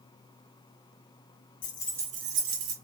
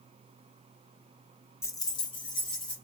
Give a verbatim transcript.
(no speech)